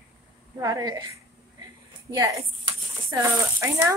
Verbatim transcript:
Got it. Yes. So right now